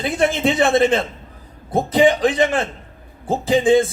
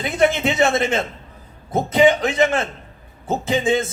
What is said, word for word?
행정이 되지 않으려면 국회의장은 국회 내에서